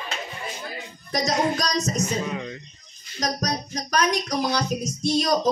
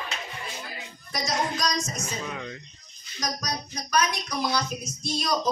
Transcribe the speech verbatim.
Kadaugan sa Israel. Nagpan nagpanik ang mga Filisteo o